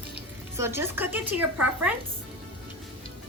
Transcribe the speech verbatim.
So just cook it to your preference.